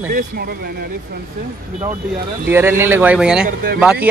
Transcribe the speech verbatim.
Base model रहने वाली front से, without D R L. D R L नहीं लगवाई भैया ने। बाकी